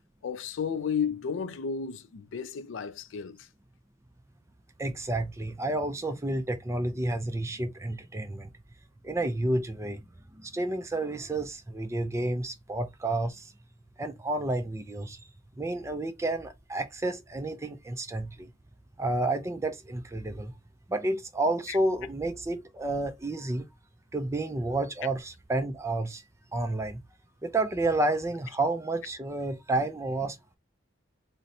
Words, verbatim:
of so we don't lose basic life skills. Exactly. I also feel technology has reshaped entertainment in a huge way. Streaming services, video games, podcasts, and online videos mean we can access anything instantly. Uh, I think that's incredible. But it's also makes it uh, easy to being watch or spend hours online without realizing how much uh, time was